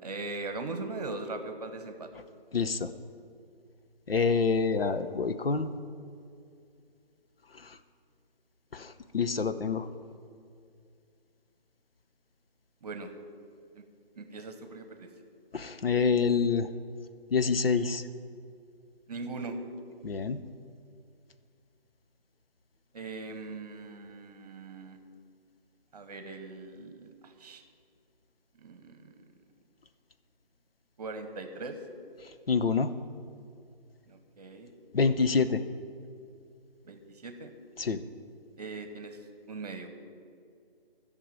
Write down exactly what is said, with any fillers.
Eh, hagamos uno de dos rápido para el desempate. Listo. Eh, a ver, voy con... Listo, lo tengo. Bueno, empiezas tú porque perdiste. El dieciséis. Ninguno. Bien. Eh, a ver, el... cuarenta y tres. Ninguno. Ok. veintisiete. ¿veintisiete? Sí. Eh, tienes un medio.